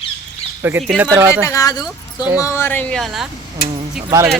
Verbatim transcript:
okay తిన్న తర్వాత కాదు సోమవారం ఇవ్వాలా